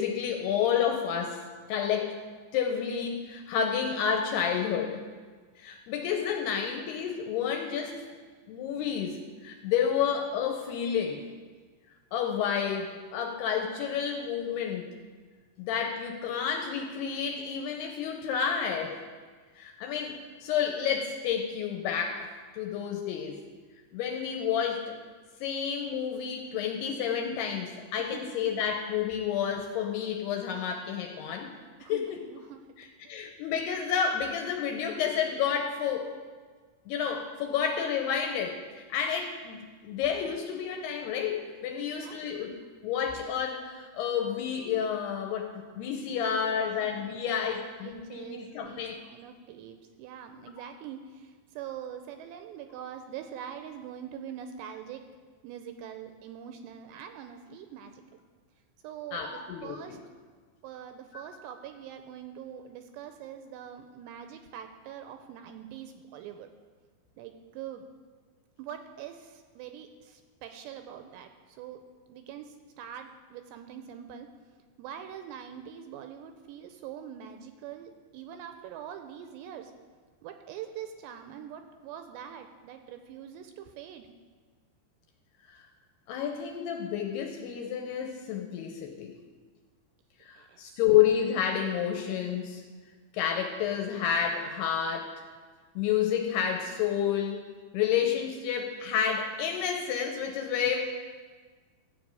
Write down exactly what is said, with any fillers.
Basically, all of us collectively hugging our childhood. Because the nineties weren't just movies, they were a feeling, a vibe, a cultural movement that you can't recreate even if you try. I mean, so let's take you back to those days when we watched same movie twenty-seven times. I can say that movie was, for me it was Hum Aapke Hain Kaun. because the because the video cassette got for you know forgot to rewind it, and it there used to be a time, right, when we used to watch on uh, v uh, what VCRs and VIPs V H S something. kind of tapes. Yeah, exactly. So settle in because this ride is going to be nostalgic, musical, emotional, and honestly magical. So the Absolutely. first, uh, the first topic we are going to discuss is the magic factor of nineties Bollywood. Like, uh, what is very special about that? So we can start with something simple. Why does nineties Bollywood feel so magical even after all these years? What is this charm and what was that that refuses to fade? I think the biggest reason is simplicity. Stories had emotions, characters had heart, music had soul, relationship had innocence, which is very